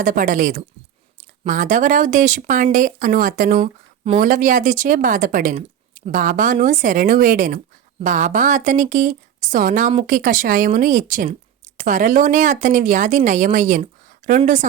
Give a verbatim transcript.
బాధపడలేదు. మాధవరావు దేశపాండే అను అతను మూలవ్యాధిచే బాధపడెను. బాబాను శరణు వేడెను. బాబా అతనికి సోనాముఖి కషాయమును ఇచ్చెను. త్వరలోనే అతని వ్యాధి నయమయ్యెను. రెండు